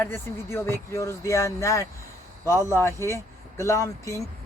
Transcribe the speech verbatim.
Neredesin video bekliyoruz diyenler, vallahi glamping